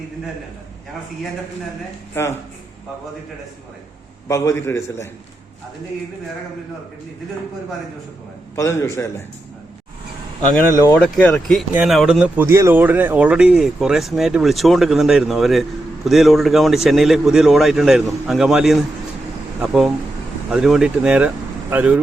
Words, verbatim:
ഇതിന്റെ തന്നെ ഞങ്ങൾ സി ആൻഡ് എഫിന്റെ തന്നെ ഭഗവതി ട്രേഡേഴ്സ് എന്ന് പറയും. ഭഗവതി ട്രേഡേഴ്സ് അല്ലേ? അതിന്റെ കീഴിൽ വേറെ കമ്പനി വർക്ക് ചെയ്യുന്നത്. ഇതിലിപ്പോ ഒരു പതിനഞ്ച് വർഷത്തോളം. പതിനഞ്ച് വർഷമല്ലേ? അങ്ങനെ ലോഡൊക്കെ ഇറക്കി ഞാൻ അവിടെ നിന്ന് പുതിയ ലോഡിനെ ഓൾറെഡി കുറേ സമയമായിട്ട് വിളിച്ചുകൊണ്ട് നിൽക്കുന്നുണ്ടായിരുന്നു. അവർ പുതിയ ലോഡ് എടുക്കാൻ വേണ്ടി ചെന്നൈയിലേക്ക് പുതിയ ലോഡായിട്ടുണ്ടായിരുന്നു അങ്കമാലിയിൽ നിന്ന്. അപ്പം അതിനു വേണ്ടിയിട്ട് നേരെ അരൂർ